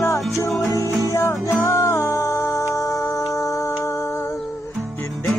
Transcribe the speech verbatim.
Julia.